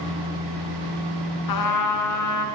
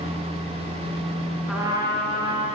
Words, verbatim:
(no speech)